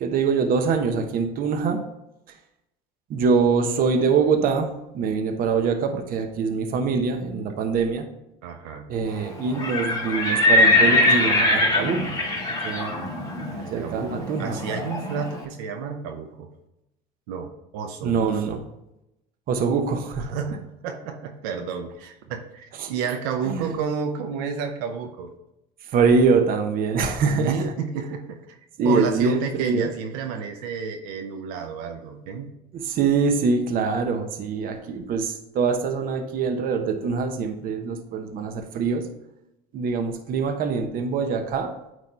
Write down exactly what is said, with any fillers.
¿qué te digo yo? Dos años aquí en Tunja. Yo soy de Bogotá, me vine para Boyacá porque aquí es mi familia en la pandemia, Ajá. eh, y nos vinimos para un pueblo que se llama Arcabuco, que queda cerca a Arcabuco. Tunja. Así hay un plato que se llama arcabuco. No, No, no, osobuco. no. Osobuco. Perdón. ¿Y arcabuco cómo, cómo es arcabuco? Frío también. Sí. Sí, es Población bien pequeña, frío. siempre amanece eh, nublado algo, ¿ok? Sí, sí, claro, sí, aquí, pues toda esta zona aquí alrededor de Tunja siempre los pueblos van a ser fríos. Digamos, clima caliente en Boyacá,